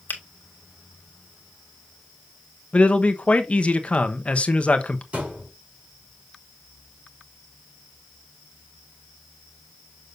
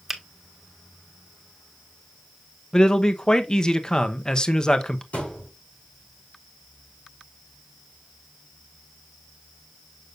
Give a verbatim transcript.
But it'll be quite easy to come as soon as I've completed.